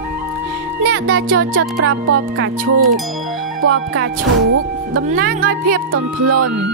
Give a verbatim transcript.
អ្នកដែលចូលចិត្តប្រើពណ៌ផ្កាឈូកពណ៌ផ្កាឈូកតំណាងឲ្យភាពទន់ភ្លន់